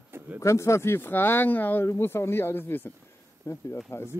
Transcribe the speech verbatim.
Du kannst zwar viel fragen, aber du musst auch nicht alles wissen, ne, wie das heißt.